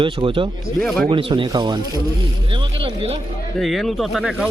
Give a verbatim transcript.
જોઈ શકો છો ઓગણીસો ને એકાવન એનું તો તને